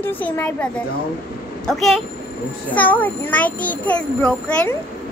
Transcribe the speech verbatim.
To see my brother. Down. Okay. So my teeth is broken.